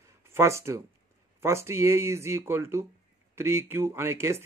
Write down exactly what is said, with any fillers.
first first A is equal to three queue అనే case